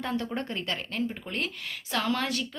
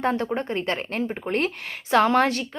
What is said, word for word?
ಅಂತ ಕೂಡ ಕರೀತಾರೆ, ನೆನ್ಪಿಟ್ಕೊಳ್ಳಿ. ಸಾಮಾಜಿಕ